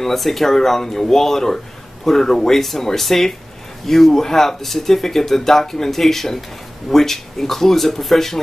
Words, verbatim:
let's say carry around in your wallet or put it away somewhere safe. You have the certificate, the documentation, which includes a professionally